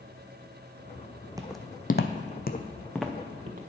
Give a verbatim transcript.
(no speech)